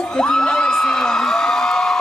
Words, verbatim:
If you know it, sing along.